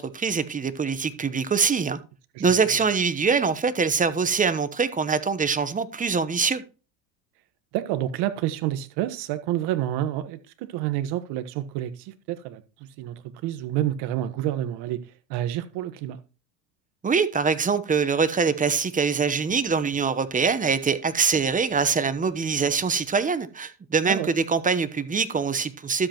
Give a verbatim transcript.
entreprises et puis des politiques publiques aussi, hein. C'est ce que je me Nos actions demandais. individuelles, en fait, elles servent aussi à montrer qu'on attend des changements plus ambitieux. D'accord, donc la pression des citoyens, ça compte vraiment, hein. Est-ce que tu aurais un exemple où l'action collective, peut-être, elle a poussé une entreprise ou même carrément un gouvernement, allez, à agir pour le climat? Oui, par exemple, le retrait des plastiques à usage unique dans l'Union européenne a été accéléré grâce à la mobilisation citoyenne, de Ah même que ouais. des campagnes publiques ont aussi poussé